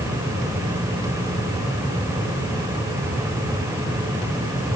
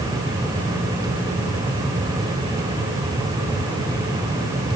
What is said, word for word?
(no speech)